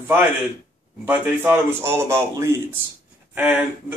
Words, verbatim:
invited, but they thought it was all about leads. And